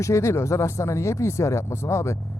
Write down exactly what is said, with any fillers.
şey değil. Özel hastane niye P C R yapmasın abi?